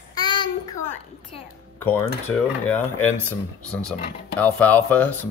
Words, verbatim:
And corn too. Corn too, yeah, and some some some alfalfa, some